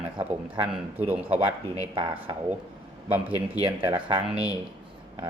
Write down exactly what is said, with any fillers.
นะครับผมท่านธุดงควัตรอยู่ในป่าเขาบำเพ็ญเพียรแต่ละครั้งนี่